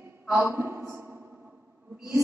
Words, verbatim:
how much? Rupees